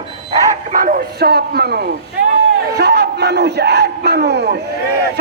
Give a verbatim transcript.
এক মানুষ সব মানুষ, সব মানুষ এক মানুষ।